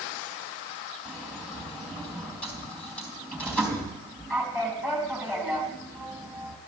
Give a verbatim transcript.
Attenzione subiendo.